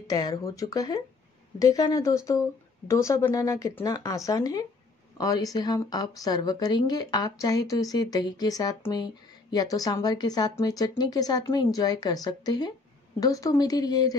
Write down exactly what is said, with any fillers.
तैयार हो चुका है। देखा ना दोस्तों, डोसा बनाना कितना आसान है। और इसे हम अब सर्व करेंगे। आप चाहे तो इसे दही के साथ में या तो सांभर के साथ में, चटनी के साथ में एंजॉय कर सकते हैं। दोस्तों मेरी ये